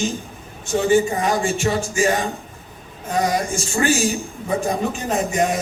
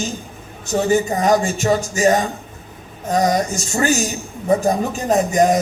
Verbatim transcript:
so they can have a church there. Uh, it's free, but I'm looking at their